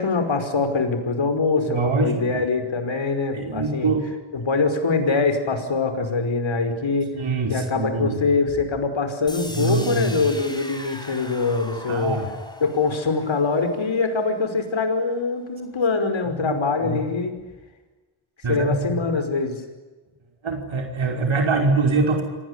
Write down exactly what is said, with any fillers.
tomar uma paçoca ali depois do almoço, é uma boa ideia Lógico. ali também, né? E Assim, tô, não pode você comer dez paçocas ali, né? Aí que, sim, que acaba que sim. você, você acaba passando um pouco, né? Do, do, do limite ali do, do seu, Ah, seu consumo calórico e acaba que você estraga um, um plano, né? Um trabalho ali de, que você leva semanas às vezes. é, é, é verdade. Inclusive, eu tô